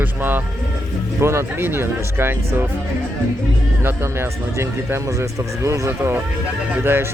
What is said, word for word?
Już ma ponad milion mieszkańców, natomiast no, dzięki temu, że jest to wzgórze, to wydaje się